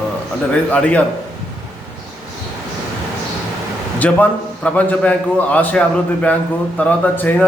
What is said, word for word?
అంటే అడిగారు. జపాన్ ప్రపంచ బ్యాంకు, ఆసియా అభివృద్ధి బ్యాంకు, తర్వాత చైనా